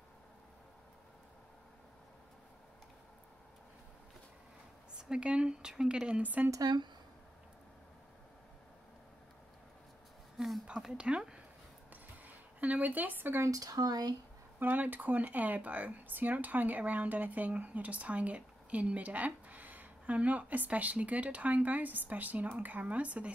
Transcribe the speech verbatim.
So again, try and get it in the center and pop it down. And then with this, we're going to tie what I like to call an air bow. So you're not tying it around anything, you're just tying it in midair. I'm not especially good at tying bows, especially not on camera, so this